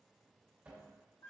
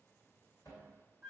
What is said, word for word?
(no speech)